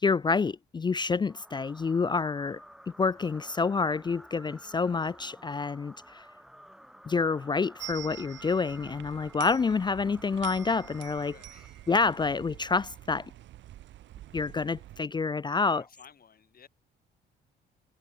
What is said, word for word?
You're right, you shouldn't stay. You are working so hard, you've given so much, and you're right for what you're doing, and I'm like, "Well, I don't even have anything lined up," and they're like, "Yeah, but we trust that you're gonna figure it You're gonna out." find one, yeah.